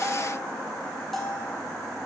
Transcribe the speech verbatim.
(no speech)